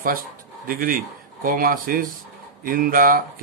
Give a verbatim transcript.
first degree comma since in the